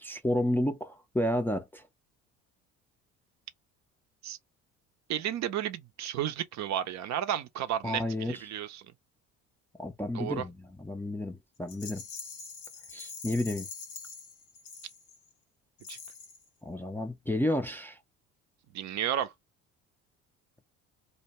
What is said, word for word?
Sorumluluk veya dert. Elinde böyle bir sözlük mü var ya? Nereden bu kadar net Hayır. bilebiliyorsun? Abi ben Doğru. bilirim ya. Ben bilirim. Ben bilirim. Niye bileyim? Gıcık. O zaman geliyor. Dinliyorum.